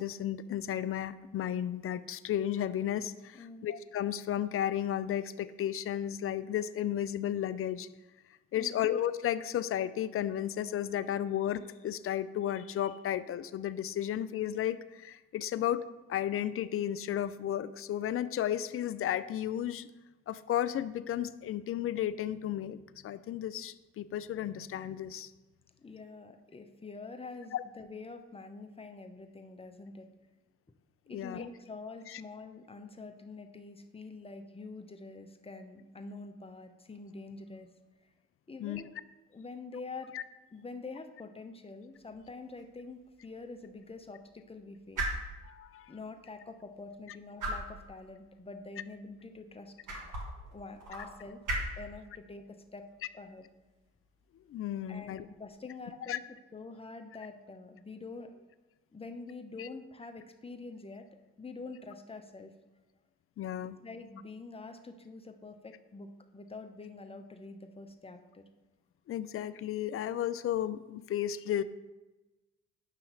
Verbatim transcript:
this in, inside my mind, that strange heaviness which comes from carrying all the expectations like this invisible luggage. It's almost like society convinces us that our worth is tied to our job title. So the decision feels like it's about identity instead of work. So when a choice feels that huge, of course it becomes intimidating to make. So I think this people should understand this. Yeah, if fear has the way of magnifying everything, doesn't it? It Yeah. makes all small uncertainties feel like huge risk and unknown paths seem dangerous. Hmm. Even when they are when they have potential, sometimes I think fear is the biggest obstacle we face. Not lack of opportunity, not lack of talent, but the inability to trust one- ourselves enough to take a step ahead. Hmm. I, And trusting ourselves is so hard that uh, we don't when we don't have experience yet, we don't trust ourselves. yeah. It's like being asked to choose a perfect book without being allowed to read the first chapter. Exactly. I've also faced this